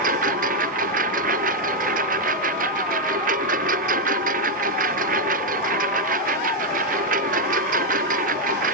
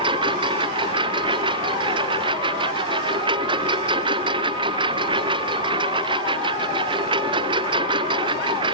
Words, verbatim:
(no speech)